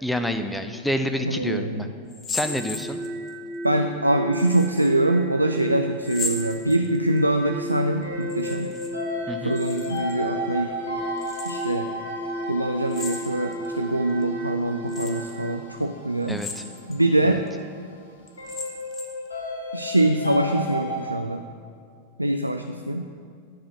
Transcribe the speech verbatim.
yanayım ya. yüzde elli bir iki diyorum ben. Sen ne diyorsun? Ben abi üçü çok seviyorum. O da şeyden çok seviyorum ya. Bir hükümdardaki sahne çok muhteşem. Hı hı. Orada da diyor hani işte kullanacağım yoksa işte Gollum'un parmağını kurtarması falan. Çok güzel. Evet. Bir de evet. Şeyi savaşmasını unuttum şu anda. Neyi savaşmasını?